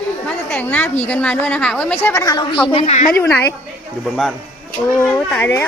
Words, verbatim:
มาจะแต่งหน้าผีกันมาด้วยนะคะโอ้ยไม่ใช่วันฮาโลวีนนะคะมันอยู่ไหนอยู่บนบ้านโอ้ตายแล้ว